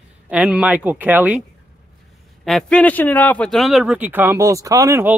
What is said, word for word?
and Michael Kelly. And finishing it off with another rookie combos, Colin Holder.